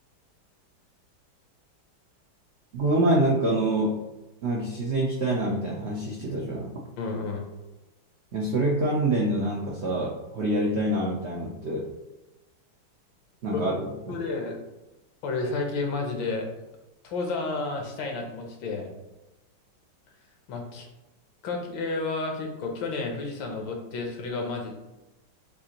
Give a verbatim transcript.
この前なんかあの、なんか自然行きたいなみたいな話してたじゃん。うんうん。いや、それ関連のなんかさ、これやりたいなみたいなのって、なんかある。それで、俺最近マジで登山したいなと思ってて、まあきっかけは結構去年富士山登って、それがマジ